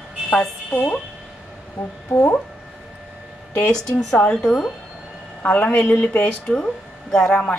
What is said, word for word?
పసుపు, ఉప్పు, tasting salt, అల్లం వెల్లుల్లి పేస్టు, గరం